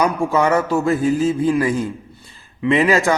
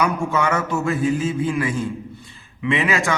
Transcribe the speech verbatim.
नाम पुकारा तो वे हिली भी नहीं। मैंने अचानक